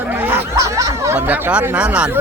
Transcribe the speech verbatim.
บรรยากาศหน้าหลาน